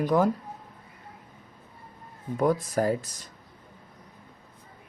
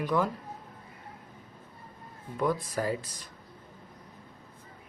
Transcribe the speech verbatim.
on both sides